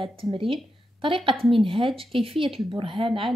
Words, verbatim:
التمرين طريقة منهاج كيفية البرهان على